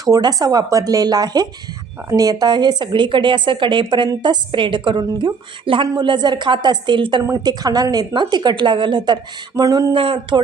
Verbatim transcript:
थोडासा वापरलेला आहे आणि आता हे सगळीकडे असं कडेपर्यंत स्प्रेड करून घेऊ. लहान मुलं जर खात असतील तर मग ते खाणार नाहीत ना तिखट लागलं तर, म्हणून थोडं